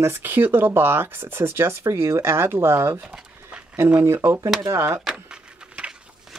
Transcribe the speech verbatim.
This cute little box, it says just for you, add love. And when you open it up,